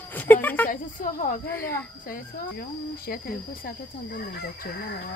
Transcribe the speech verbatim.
你晒出出好看的吧？晒出用舌头或舌头长都能够做那个。